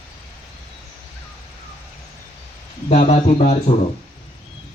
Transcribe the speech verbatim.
ડાબાથી બાર છોડો.